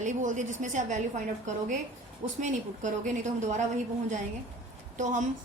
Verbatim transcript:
पहले बोल दिया जिसमें से आप वैल्यू फाइंड आउट करोगे उसमें नहीं पुट करोगे, नहीं तो हम दोबारा वही पहुंच जाएंगे। तो हम